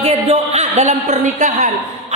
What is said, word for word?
Sebagai doa dalam pernikahan,